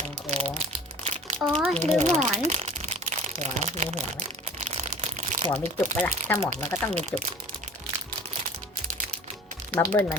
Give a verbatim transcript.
โอ้โหอ๋อลืมหมอนหัวมีหัวไหมหัวมีจุกปะล่ะถ้าหมอนมันก็ต้องมีจุกบับเบิ้ลมัน